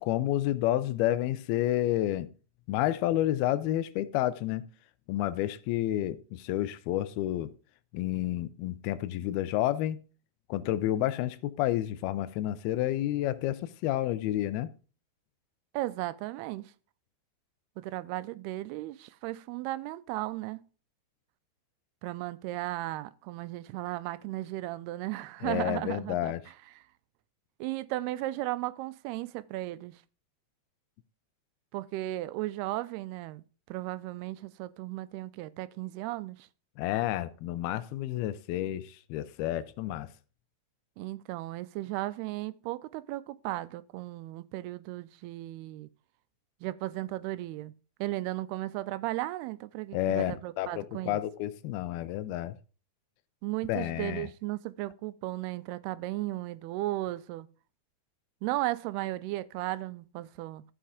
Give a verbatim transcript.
como os idosos devem ser mais valorizados e respeitados, né? Uma vez que o seu esforço em um tempo de vida jovem contribuiu bastante para o país de forma financeira e até social, eu diria, né? Exatamente. O trabalho deles foi fundamental, né? Para manter a, como a gente fala, a máquina girando, né? É verdade. E também vai gerar uma consciência para eles. Porque o jovem, né? Provavelmente a sua turma tem o quê? Até quinze anos? É, no máximo dezesseis, dezessete, no máximo. Então, esse jovem aí pouco está preocupado com o período de, de aposentadoria. Ele ainda não começou a trabalhar, né? Então, para que que ele vai É, estar não tá preocupado com preocupado isso? com isso, não, é verdade. Muitos deles Bem, não se preocupam, né, em tratar bem um idoso. Não é sua maioria, é claro, não posso